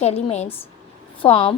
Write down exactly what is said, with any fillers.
elements form